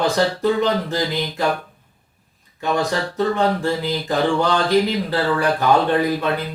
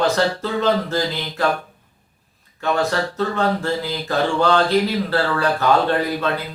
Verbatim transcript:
கவசத்துள் வந்து நீ கவசத்துள் வந்து நீ கருவாகி நின்றருள கால்களில் பணி